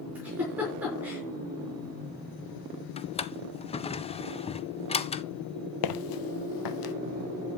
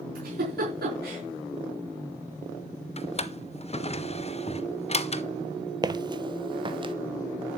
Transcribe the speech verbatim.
(no speech)